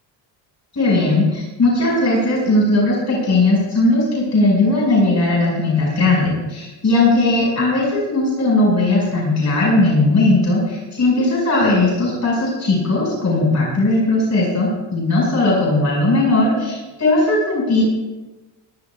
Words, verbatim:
Qué bien. Muchas veces los logros pequeños son los que te ayudan a llegar a las metas grandes. Y aunque a veces no se lo veas tan claro en el momento, si empiezas a ver estos pasos chicos como parte del proceso y no solo como algo menor, te vas a sentir